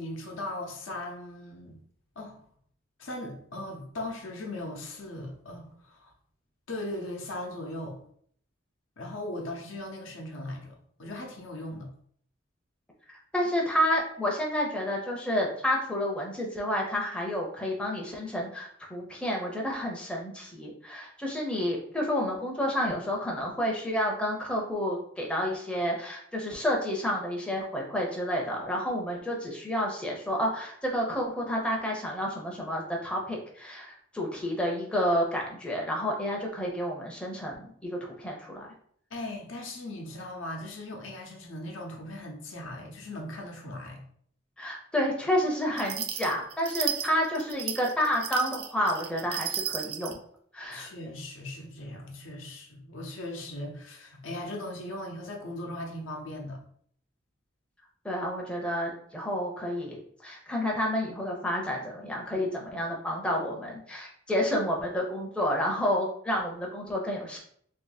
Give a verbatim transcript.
演出到三，哦，三，呃，当时是没有四，呃，对对对，三左右。然后我当时就用那个生成来着，我觉得还挺有用的。但是它，我现在觉得就是它除了文字之外，它还有可以帮你生成图片，我觉得很神奇。就是你，比如说我们工作上有时候可能会需要跟客户给到一些就是设计上的一些回馈之类的，然后我们就只需要写说，哦，这个客户他大概想要什么什么的 topic 主题的一个感觉，然后 A I 就可以给我们生成一个图片出来。哎，但是你知道吗？就是用 A I 生成的那种图片很假，哎，就是能看得出来。对，确实是很假，但是它就是一个大纲的话，我觉得还是可以用的。确实是这样，确实，我确实，哎呀，这东西用了以后，在工作中还挺方便的。对啊，我觉得以后可以看看他们以后的发展怎么样，可以怎么样的帮到我们，节省我们的工作，然后让我们的工作更有